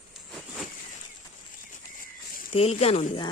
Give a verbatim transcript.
తేలిగ్గానే ఉంది కదా.